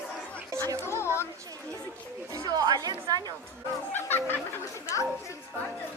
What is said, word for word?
А кто он? Все, Олег занял.